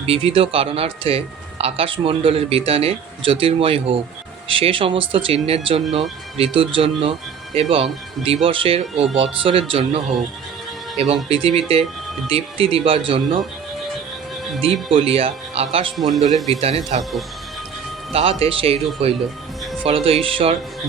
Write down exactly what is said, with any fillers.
বিবিধ কারণার্থে আকাশমণ্ডলের বিতানে জ্যোতির্ময় হোক। সে সমস্ত চিহ্নের জন্য, ঋতুর জন্য এবং দিবসের ও বৎসরের জন্য হোক, এবং পৃথিবীতে দীপ্তি দিবার জন্য দ্বীপ বলিয়া আকাশমণ্ডলের বিতানে থাকুক। তাহাতে সেইরূপ হইল। ফলত ঈশ্বর